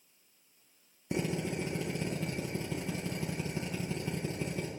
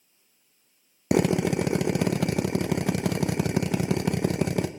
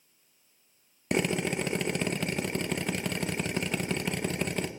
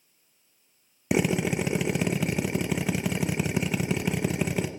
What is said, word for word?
(no speech)